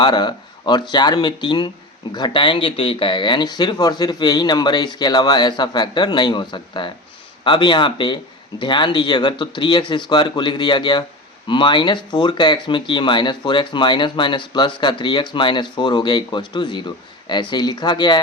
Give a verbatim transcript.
बारह और चार में तीन घटाएंगे तो एक आएगा, यानी सिर्फ और सिर्फ यही नंबर है, इसके अलावा ऐसा फैक्टर नहीं हो सकता है। अब यहाँ पे ध्यान दीजिएगा तो थ्री एक्स स्क्वायर को लिख दिया गया, माइनस फोर का एक्स में किए minus four x, minus minus plus का थ्री एक्स माइनस फोर हो गया इक्वल्स टू जीरो, ऐसे ही लिखा गया है।